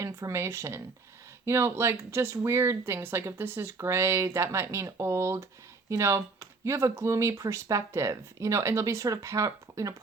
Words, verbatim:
information. You know, like just weird things. Like if this is gray, that might mean old. You know, you have a gloomy perspective, you know, and there'll be sort of, you know,